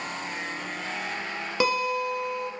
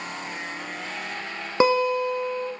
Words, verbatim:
(no speech)